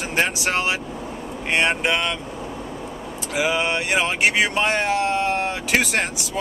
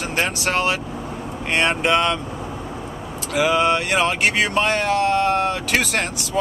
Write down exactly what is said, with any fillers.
and then sell it. And, um, uh, you know, I'll give you my uh, two cents.